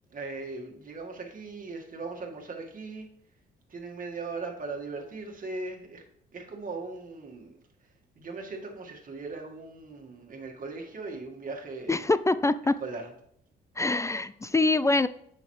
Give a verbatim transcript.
Eh, llegamos aquí, este, vamos a almorzar aquí, tienen media hora para divertirse, es, es como un... Yo me siento como si estuviera en, un, en el colegio y un viaje escolar. Sí, bueno.